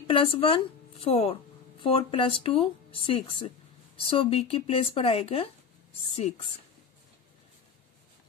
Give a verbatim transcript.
Plus one four, four plus two six, सो B की place पर आएगा सिक्स।